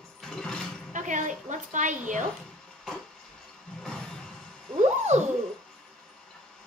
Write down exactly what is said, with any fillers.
Okay, let's buy you. Ooh!